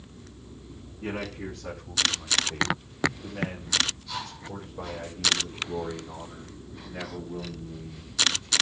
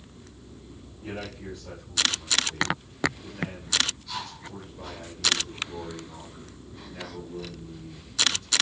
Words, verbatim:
Yet I fear such will be my fate. The man, supported by ideas of glory and honor, never willingly